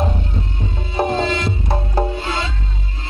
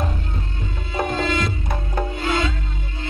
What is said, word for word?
(no speech)